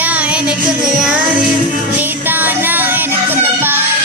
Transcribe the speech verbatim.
എനിക്കൊന്ന് ഞാൻ